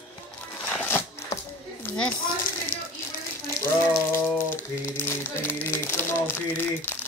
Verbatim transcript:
This. Bro, Petey, Petey, come on, Petey.